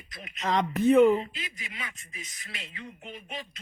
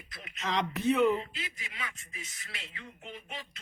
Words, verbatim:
Abio. If the mat they smell, you go go do